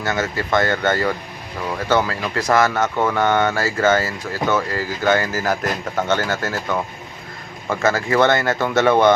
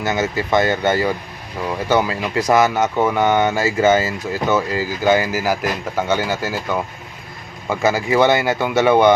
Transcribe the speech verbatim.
ng rectifier diode. So ito, may inumpisahan na ako na na-grind. So ito, i-grind din natin, tatanggalin natin ito. Pagka naghiwalay na itong dalawa,